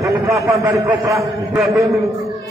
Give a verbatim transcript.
Penetapan dari Koperasi Bandung